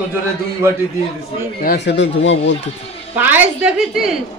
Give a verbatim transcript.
জোরে দুই বাটি দিয়ে দিছি। হ্যাঁ সেটা তোমা বলতে পায়েস দেখেছিস?